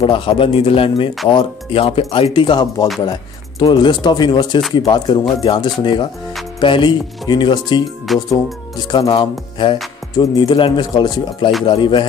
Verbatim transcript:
बड़ा हब है नीदरलैंड में और यहाँ पे आईटी का हब बहुत बड़ा है। तो लिस्ट ऑफ यूनिवर्सिटीज़ की बात करूँगा, ध्यान से सुनिएगा। पहली यूनिवर्सिटी दोस्तों जिसका नाम है जो नीदरलैंड में स्कॉलरशिप अप्लाई करा रही है वह है